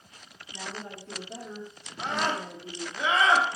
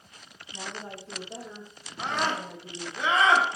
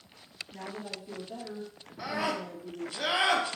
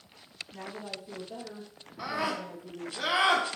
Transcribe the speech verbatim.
Now that I feel better, I'm going to be